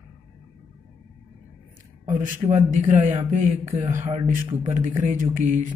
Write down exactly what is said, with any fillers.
और उसके बाद दिख रहा है यहाँ पे एक हार्ड डिस्क ऊपर दिख रही है जो कि